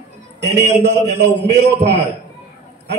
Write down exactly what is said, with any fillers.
એની અંદર એનો ઉમેરો થાય